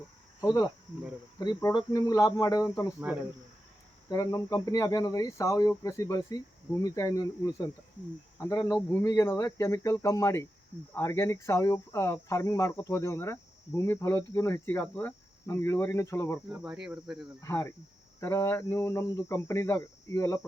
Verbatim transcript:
ಹೌದಲ್ಲ? ಸರ್, ಈ ಪ್ರಾಡಕ್ಟ್ ನಿಮ್ಗೆ ಲಾಭ ಮಾಡ್ಯಾವ ಅಂತ ಅನಿಸ್ತದೆ. ಸರ್, ನಮ್ಮ ಕಂಪ್ನಿ ಅಭಿಯಾನ ಅದ ರೀ ಸಾವಯವ ಕೃಷಿ ಬಳಸಿ ಭೂಮಿ ತಾಯಿನ ಉಳಿಸಂತ. ಅಂದ್ರೆ ನಾವು ಭೂಮಿಗೆ ಏನದ ಕೆಮಿಕಲ್ ಕಮ್ಮಿ ಮಾಡಿ ಆರ್ಗ್ಯಾನಿಕ್ ಸಾವಯವ ಫಾರ್ಮಿಂಗ್ ಮಾಡ್ಕೊತ ಹೋದೇವು ಅಂದ್ರೆ ಭೂಮಿ ಫಲವತ್ತತೆನೂ ಹೆಚ್ಚಿಗೆ ಆಗ್ತದೆ, ನಮ್ಗೆ ಇಳುವರಿನೂ ಚಲೋ ಬರ್ತದೆ. ಹಾಂ ರೀ. ಸರ, ನೀವು ನಮ್ಮದು ಕಂಪ್ನಿದಾಗ ಇವೆಲ್ಲ